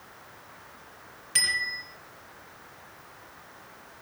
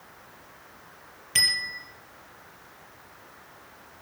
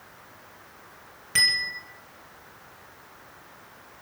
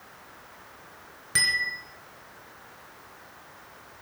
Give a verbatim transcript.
(no speech)